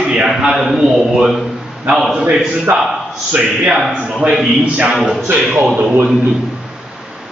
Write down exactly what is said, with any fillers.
量它的末温，然后我就可以知道水量怎么会影响我最后的温度。